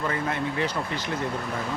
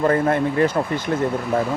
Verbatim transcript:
പറയുന്ന immigration official ചെയ്തിട്ടുണ്ടായിരുന്നു.